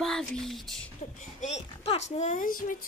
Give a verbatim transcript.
bawić. Patrz, znaleźliśmy